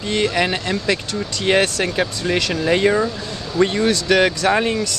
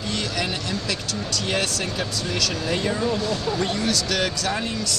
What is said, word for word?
an M P E G two T S encapsulation layer. We use the Xilinx